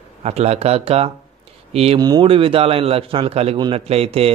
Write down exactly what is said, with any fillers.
అట్లా కాక ఈ మూడు విధాలైన లక్షణాలు కలిగి ఉన్నట్లయితే